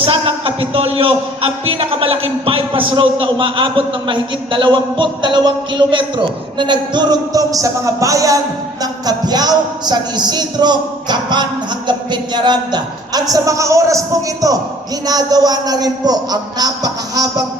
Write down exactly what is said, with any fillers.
Sa ng Kapitolyo, ang pinakamalaking bypass road na umaabot ng mahigit dalawampu't dalawang kilometro na nagdurugtong sa mga bayan ng Cabiao, San Isidro, Capan hanggang Peñaranda. At sa mga oras pong ito, ginagawa na rin po ang napakahabang